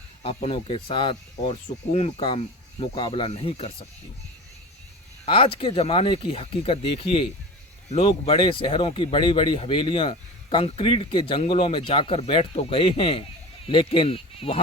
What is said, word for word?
अपनों के साथ और सुकून का मुकाबला नहीं कर सकती। आज के ज़माने की हकीकत देखिए, लोग बड़े शहरों की बड़ी बड़ी हवेलियां, कंक्रीट के जंगलों में जाकर बैठ तो गए हैं, लेकिन वहाँ